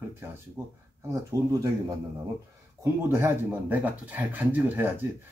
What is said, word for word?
그렇게 하시고, 항상 좋은 도자기 만들려면 공부도 해야지만 내가 또 잘 간직을 해야지